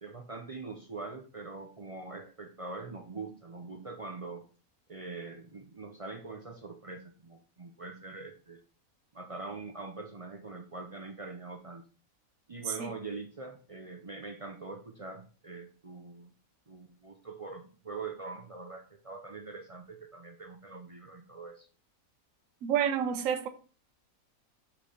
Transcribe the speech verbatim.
es bastante inusual, pero como espectadores nos gusta, nos gusta cuando eh, nos salen con esas sorpresas, como, como puede ser este, matar a un, a un personaje con el cual te han encariñado tanto. Y bueno, Sí. Yelitza, eh, me, me encantó escuchar eh, tu, tu gusto por Juego de Tronos, la verdad es que está bastante interesante, que también te gusten los libros y todo eso. Bueno, José, fue